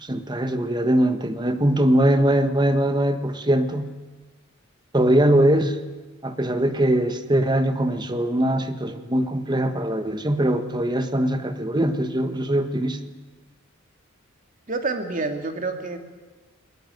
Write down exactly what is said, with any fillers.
porcentaje de seguridad de noventa y nueve punto nueve nueve nueve nueve nueve por ciento. Todavía lo es, a pesar de que este año comenzó una situación muy compleja para la aviación, pero todavía está en esa categoría, entonces yo, yo soy optimista. Yo también, yo creo que